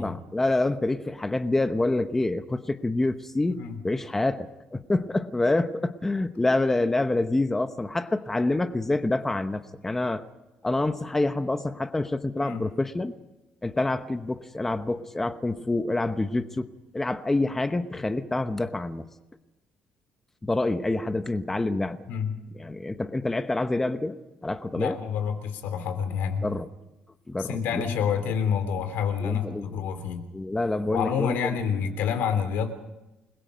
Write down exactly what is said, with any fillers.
لا لا لا، انت ليك في الحاجات ديت، بقول لك ايه، خش اكتب يو اف سي وعيش حياتك. فاهم؟ لعبه لعبه لذيذه اصلا، حتى تعلمك ازاي تدافع عن نفسك. يعني انا انا انصح اي حد اصلا، حتى مش لازم تلعب بروفيشنال، انت العب كيك بوكس، العب بوكس، العب كونغ فو، العب جوجيتسو، العب اي حاجه تخليك تعرف تدافع عن نفسك. ده رايي، اي حد لازم يتعلم لعبه. مم. يعني انت انت لعبت العاب زي دي قبل كده؟ العاب لا قتاليه؟ ما جربتش صراحة يعني. جرب، بس انت جرب يعني لا. شوقتني للموضوع، احاول ان انا اخد تجربة فيه. لا لا، بقول لك ايه، عموما يعني الكلام عن الرياضة